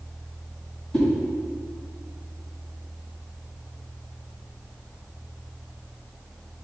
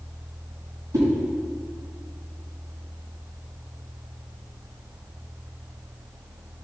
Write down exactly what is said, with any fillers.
(no speech)